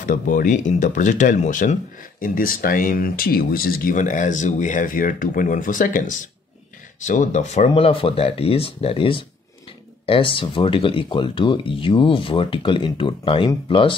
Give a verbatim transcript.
the body in the projectile motion in this time t, which is given as we have here two point one four seconds. So the formula for that is that is S vertical equal to u vertical into time plus